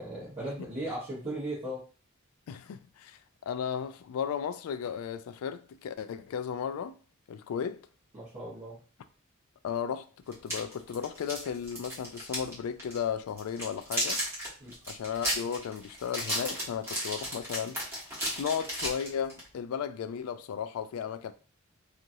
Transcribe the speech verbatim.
آه، بلد ليه عشمتوني ليه طب؟ انا بره مصر جا- سافرت ك- كذا مره الكويت. ما شاء الله. انا رحت كنت ب... كنت بروح كده في ال- مثلا في السمر بريك كده شهرين ولا حاجه، م. عشان انا عندي هو كان بيشتغل هناك، فانا كنت بروح مثلا نقعد شويه. البلد جميله بصراحه وفيها اماكن